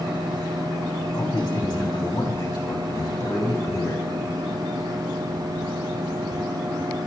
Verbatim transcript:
All these things have to be one. Really clear.